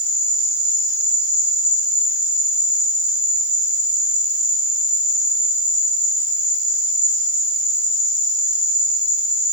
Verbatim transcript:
(no speech)